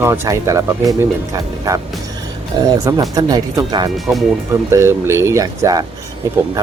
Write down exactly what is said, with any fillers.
ก็ใช้แต่ละประเภทไม่เหมือนกันนะครับสำหรับท่านใดที่ต้องการข้อมูลเพิ่มเติมหรืออยากจะให้ผมทำ